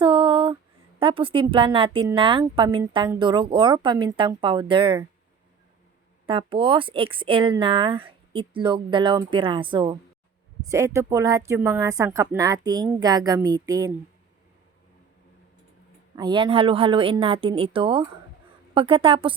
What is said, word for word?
pesto. Tapos timplan natin ng pamintang durog or pamintang powder. Tapos X L na itlog, dalawang piraso. So ito po lahat yung mga sangkap na ating gagamitin. Ayan, halo-haloin natin ito. Pagkatapos